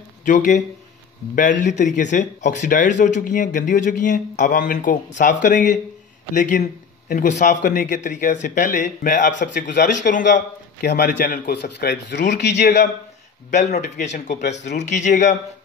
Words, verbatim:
जो कि बैडली तरीके से ऑक्सीडाइज हो चुकी हैं, गंदी हो चुकी हैं। अब हम इनको साफ करेंगे, लेकिन इनको साफ करने के तरीके से पहले मैं आप सबसे गुजारिश करूंगा कि हमारे चैनल को सब्सक्राइब जरूर कीजिएगा, बेल नोटिफिकेशन को प्रेस जरूर कीजिएगा